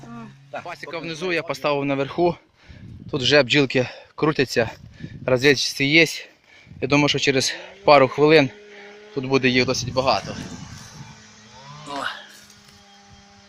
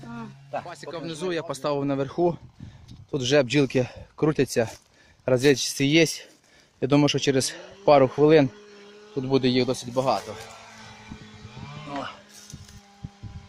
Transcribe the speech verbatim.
Пасіка внизу, я поставив наверху. Тут вже бджілки крутяться, розвідці є. Я думаю, що через пару хвилин тут буде їх досить багато.